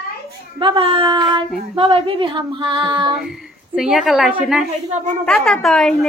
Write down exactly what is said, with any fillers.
Bye bye. Bye bye baby hầm hầm. Sinh nhật là chuyện này. Ta ta tôi.